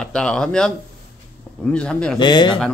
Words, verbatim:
갔다가 하면 음료수 한 병을 네. 나가는